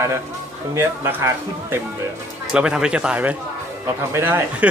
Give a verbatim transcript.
นะตรงเนี้ยราคาขึ้นเต็มเลยเราไปทำให้แกตายไหมเราทำไม่ได้